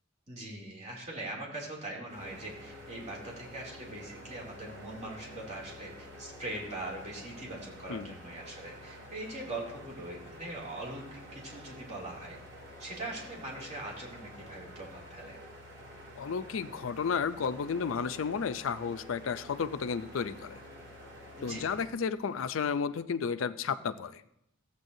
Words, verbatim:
জি, আসলে আমার কাছেও তাই মনে হয় যে এই বার্তা থেকে আসলে বেসিক্যালি আমাদের মন মানসিকতা আসলে স্প্রেড বা আরো বেশি ইতিবাচক করার হুম। জন্যই আসলে। এই যে গল্পগুলো এখানে অলৌকিক কিছু যদি বলা হয়, সেটা আসলে মানুষের আচরণে কিভাবে প্রভাব ফেলে? অলৌকিক ঘটনার গল্প কিন্তু মানুষের মনে সাহস বা একটা সতর্কতা কিন্তু তৈরি করে। তো জি। যা দেখা যায় এরকম আচরণের মধ্যে কিন্তু এটার ছাপটা পড়ে।